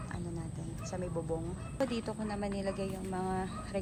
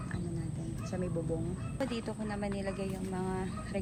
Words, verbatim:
ano natin, sa may bubong. So, dito ko naman nilagay yung mga